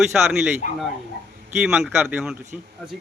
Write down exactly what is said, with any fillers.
ਕੋਈ ਸਾਰ ਨਹੀਂ ਲਈ ਨਾ ਜੀ। ਕੀ ਮੰਗ ਕਰਦੇ ਹੋ ਹੁਣ ਤੁਸੀਂ? ਅਸੀਂ